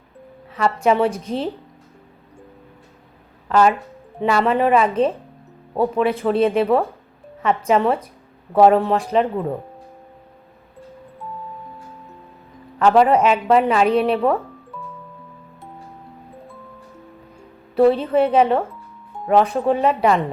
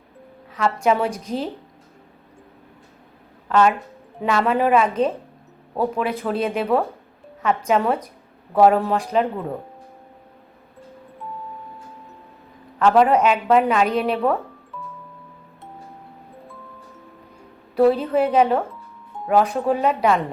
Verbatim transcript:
Half চামচ ঘি আর নামানোর আগে ওপরে ছড়িয়ে দেব হাফ চামচ গরম মশলার গুঁড়ো। আবারও একবার নাড়িয়ে নেব। তৈরি হয়ে গেল রসগোল্লার ডালনা।